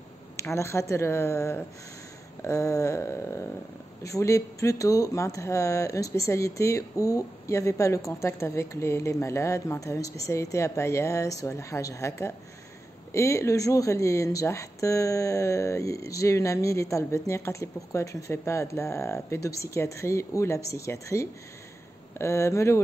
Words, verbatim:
على خاطر euh, euh, je voulais plutôt une spécialité où il n'y avait pas le contact avec les, les malades, une spécialité à paillasse ou à la haja haka. Et le jour où j'ai une amie qui m'a dit pourquoi tu ne fais pas de la pédopsychiatrie ou la psychiatrie.